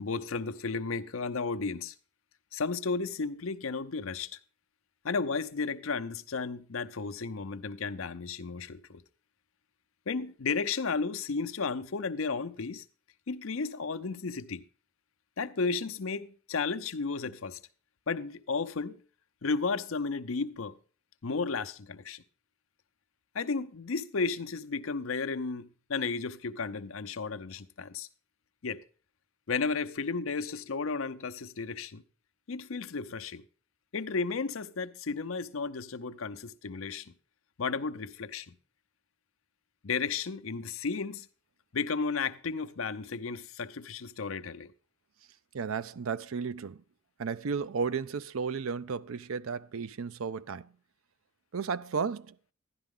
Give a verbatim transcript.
both from the filmmaker and the audience. Some stories simply cannot be rushed, and a wise director understands that forcing momentum can damage emotional truth. When direction allows scenes to unfold at their own pace, it creates authenticity. That patience may challenge viewers at first, but it often rewards them in a deeper, more lasting connection. I think this patience has become rare in an age of quick content and short attention spans. Yet, whenever a film dares to slow down and trust its direction, it feels refreshing. It reminds us that cinema is not just about consist stimulation, but about reflection. Direction in the scenes become an acting of balance against sacrificial storytelling. Yeah, that's that's really true. And I feel audiences slowly learn to appreciate that patience over time. Because at first,